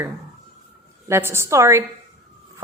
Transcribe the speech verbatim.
Let's start.